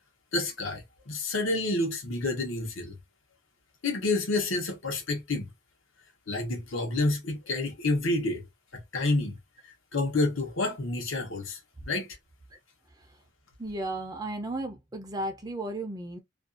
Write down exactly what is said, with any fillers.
The sky suddenly looks bigger than usual. It gives me a sense of perspective, like the problems we carry every day are tiny compared to what nature holds, right? Yeah, I know exactly what you mean.